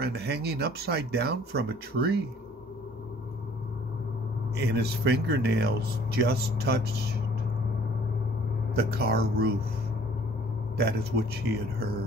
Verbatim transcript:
and hanging upside down from a tree. And his fingernails just touched the car roof. That is what she had heard.